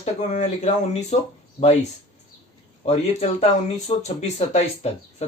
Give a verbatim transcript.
को मैं लिख रहा हूं उन्नीस सौ बाईस और ये चलता है उन्नीस सौ छब्बीस सत्ताईस तक।